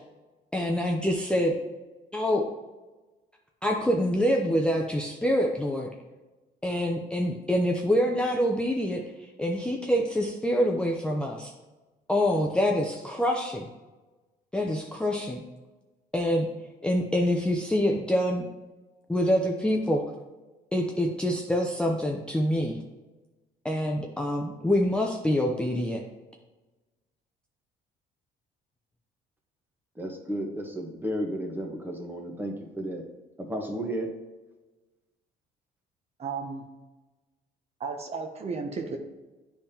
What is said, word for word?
And I just said, oh, I couldn't live without your spirit, Lord. And, and, and if we're not obedient and he takes his spirit away from us, oh, that is crushing. That is crushing. And, and, and if you see it done with other people, it, it just does something to me. And um, we must be obedient. That's good. That's a very good example, Cousin Lorna. Thank you for that. Apostle, go ahead. Um, I, I preemptively